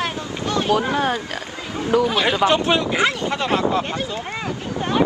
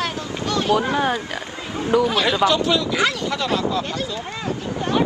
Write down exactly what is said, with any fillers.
muốn đu một vòng.